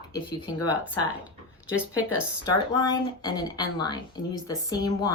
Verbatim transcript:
if you can go outside. Just pick a start line and an end line and use the same one.